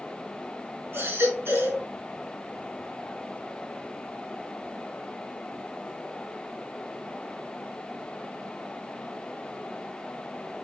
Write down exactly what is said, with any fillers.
(no speech)